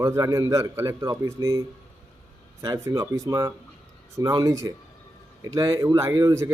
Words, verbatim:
વડોદરાની અંદર કલેક્ટર ઓફિસની સાહેબશ્રીની ઓફિસમાં સુનાવણી છે, એટલે એવું લાગી રહ્યું છે કે